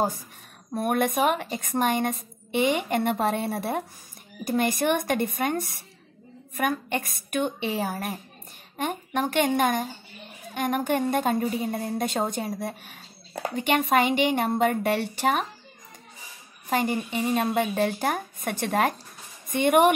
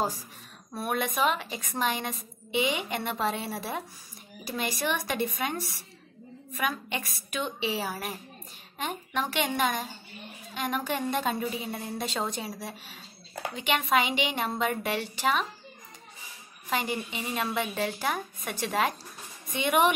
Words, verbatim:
modulus of x minus a എന്ന് പറയുന്നത് it measures the difference from x to a ആണ്. നമുക്ക് എന്താണ് നമുക്ക് എന്താ കണ്ടുപിടിക്കേണ്ടത്, എന്താ ഷോ ചെയ്യേണ്ടത്? We can find a number delta, find in any number delta such that zero